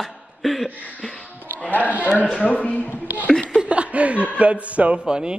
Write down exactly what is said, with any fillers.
They have to earn a trophy. That's so funny.